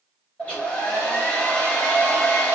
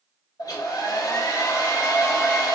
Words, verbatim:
(no speech)